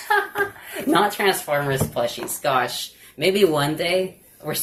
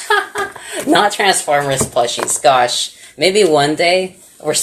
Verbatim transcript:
Not Transformers plushies. Gosh, maybe one day. We're